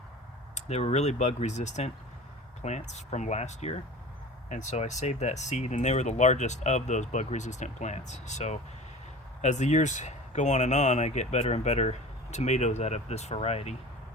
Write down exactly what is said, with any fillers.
They were really bug resistant plants from last year, and so I saved that seed, and they were the largest of those bug resistant plants. So as the years go on and on, I get better and better tomatoes out of this variety.